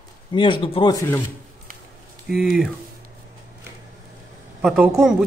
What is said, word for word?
между профилем и потолком будет